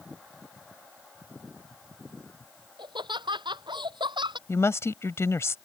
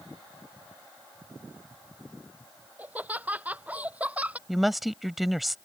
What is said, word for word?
You must eat your dinner